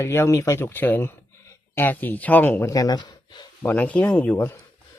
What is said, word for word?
เลี้ยวมีไฟฉุกเฉินแอร์สี่ช่องเหมือนกันนะเบาะหนังที่นั่งอยู่